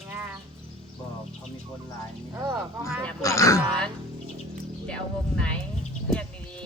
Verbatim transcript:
บอกเขามีคนหลายเออเขาหาเพื่อนเดี๋ยวเอาวงไหนเรียกดี